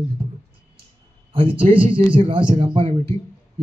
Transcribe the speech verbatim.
అది చేసి చేసి రాసి రంపాన పెట్టి